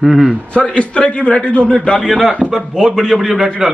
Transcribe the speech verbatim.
sir इस तरह की वैरायटी जो हमने डाली है ना, इस पर बहुत बढ़िया बढ़िया वैरायटी डाली